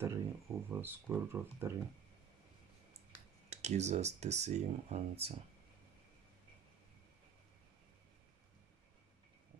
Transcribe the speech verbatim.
three over square root of three gives us the same answer.